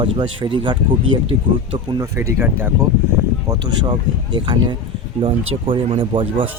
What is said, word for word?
কসবাস ফেরিঘাট খুবই একটি গুরুত্বপূর্ণ ফেরিঘাট। দেখো কত সব এখানে লঞ্চে করে মানে বজবজ